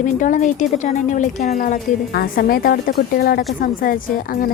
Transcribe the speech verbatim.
മിനിറ്റോളം വെയിറ്റ് ചെയ്തിട്ടാണ് എന്നെ വിളിക്കാനുള്ള ആളെത്തിയത്. ആ സമയത്ത് അവിടുത്തെ കുട്ടികളോടൊക്കെ സംസാരിച്ച് അങ്ങനെ